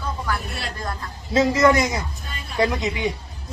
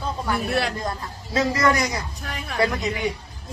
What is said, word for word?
ก็ประมาณเดือนเดือนค่ะหนึ่งเดือนเองเนี่ยใช่ค่ะเป็นมากี่ปี